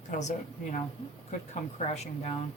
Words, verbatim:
because it, you know, could come crashing down.